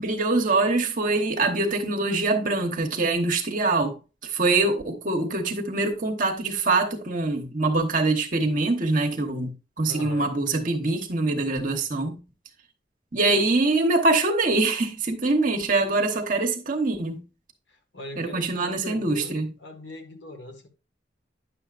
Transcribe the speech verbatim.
brilhou os olhos foi a biotecnologia branca, que é a industrial, que foi o, o que eu tive o primeiro contato de fato com uma bancada de experimentos, né? Que eu consegui uma Aham. bolsa P I B I C no meio da graduação. E aí eu me apaixonei, simplesmente. Aí agora eu só quero esse caminho. Olha, Quero cara, que continuar nessa indústria. perdoe a minha ignorância.